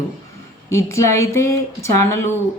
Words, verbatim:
ఇట్లా అయితే ఛానల్